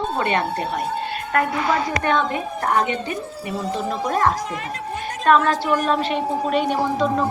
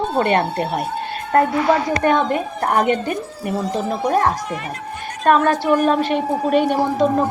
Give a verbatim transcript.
ভরে আনতে হয়, তাই দুবার যেতে হবে। তা আগের দিন নেমন্তন্ন করে আসতে হয়। তা আমরা চললাম সেই পুকুরেই নেমন্তন্ন